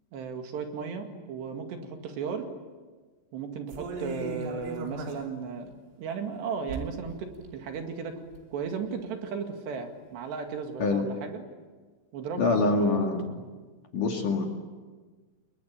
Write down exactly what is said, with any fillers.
آه وشويه ميه، وممكن تحط خيار، وممكن تحط فولي آه هربيفور مثلا. مثلا آه يعني ما- اه يعني مثلا ممكن الحاجات دي كده كويسه. ممكن تحط خل تفاح معلقه كده صغيره حلو. ولا حاجه، واضربهم لا لا، مع بعض. ما بص،